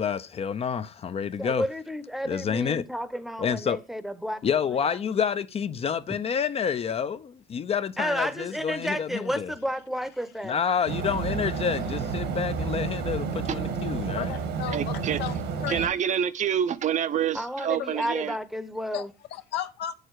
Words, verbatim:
Hell nah, I'm ready to so go. What are these other this ain't it. Talking about and so, they say the black yo, why you gotta keep jumping in there, yo? You gotta turn oh, I just interjected. What's the black wife effect? Nah, you don't interject. Just sit back and let him put you in the queue. Right? Okay, hey, okay, can, so can I get in the queue whenever it's I open again? I want to be added back as well.